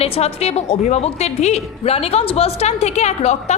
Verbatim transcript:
ছাত্রী এবং অভিভাবকদের ভিড়। রানীগঞ্জ বাস স্ট্যান্ড থেকে এক রক্তাক্ত